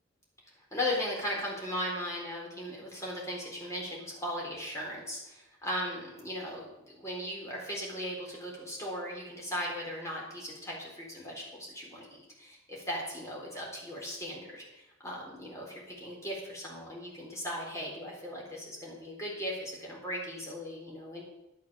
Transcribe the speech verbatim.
Another thing that kind of come to my mind uh, with, you, with some of the things that you mentioned was quality assurance. Um, you know, when you are physically able to go to a store, you can decide whether or not these are the types of fruits and vegetables that you want to eat. If that's, you know, it's up to your standard. Um, you know, if you're picking a gift for someone, you can decide, hey, do I feel like this is going to be a good gift? Is it going to break easily? You know, and